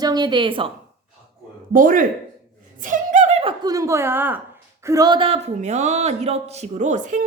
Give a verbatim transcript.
감정에 대해서 바꿔요. 뭐를? 생각을 바꾸는 거야. 그러다 보면 이런 식으로 생